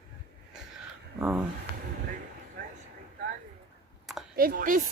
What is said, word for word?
Підписуйтесь.